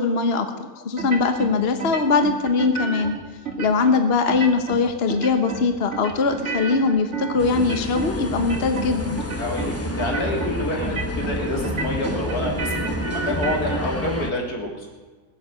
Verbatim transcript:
المَيّة أكتر، خصوصًا بقى في المدرسة وبعد التمرين كمان. لو عندك بقى أي نصايح تشجيع بسيطة أو طرق تخلّيهم يفتكروا يعني يشربوا يبقى ممتاز جدًا. هاقول لِك، يعني هتلاقي كل واحد كده إزازة مَيّة ملونة باسمه في مكان واضح أو جنب الlunch box.